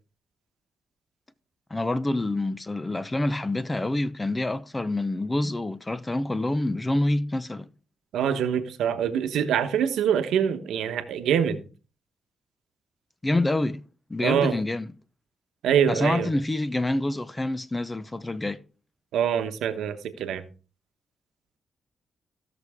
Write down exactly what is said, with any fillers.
انا برضو المسل... الافلام اللي حبيتها قوي وكان ليها اكتر من جزء واتفرجت عليهم كلهم، جون ويك مثلا. اه جون ويك بصراحه، ج- على فكره السيزون الاخير يعني جامد. جامد قوي، بجد كان اه جامد. انا ايوه سمعت ان ايوه. في كمان جزء خامس نازل الفترة الجاية. اه انا سمعت نفس الكلام.